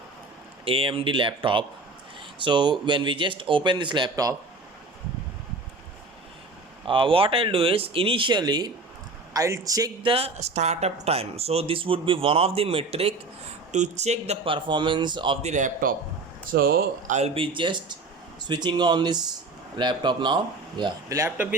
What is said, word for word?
A M D laptop. So when we just open this laptop, uh, what I'll do is initially I'll check the startup time. So this would be one of the metric to check the performance of the laptop. So I'll be just switching on this laptop now. Yeah, the laptop is